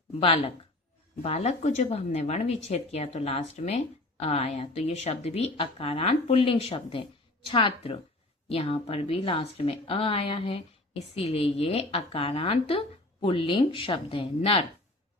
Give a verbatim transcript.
बालक। बालक को जब हमने वर्ण विच्छेद किया तो लास्ट में अ आया, तो ये शब्द भी अकारांत पुल्लिंग शब्द है। छात्र, यहाँ पर भी लास्ट में अ आया है, इसीलिए ये अकारांत पुल्लिंग शब्द है। नर,